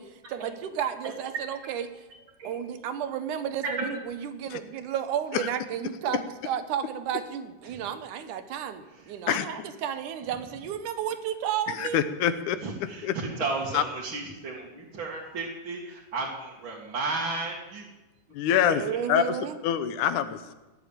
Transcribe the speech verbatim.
So, but you got this. I said, okay. Only, I'm gonna remember this when you when you get a, get a little older and, I, and you talk, start talking about you. You know, I'm, I ain't got time. You know, I have this kind of energy. I'm gonna say, you remember what you told me? She told me something. She said, when you turn fifty, I'm gonna remind you. Yes, mm-hmm. Absolutely. I have a